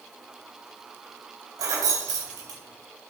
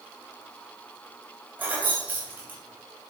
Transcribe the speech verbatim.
(no speech)